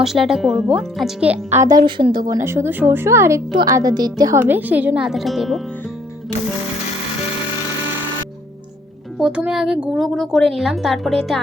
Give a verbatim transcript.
মশলাটা করব আজকে আদা রসুন দেবো না, শুধু সরষে আর একটু আদা দিতে হবে, সেই জন্য আদাটা দেব। প্রথমে আগে গুঁড়ো গুঁড়ো করে নিলাম, তারপরে এতে